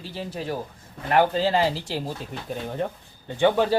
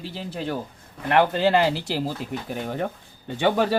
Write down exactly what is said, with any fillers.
design છે જો અને આ વખતે એના નીચે મોતી ફિટ કરાવ્યો છો એટલે જબરજસ્ત